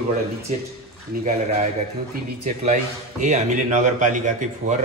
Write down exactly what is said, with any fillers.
बाट लिचेट निकालेर आएका थियौं। ती लिचेटलाई ए हामीले नगरपालिकाकै फोहोर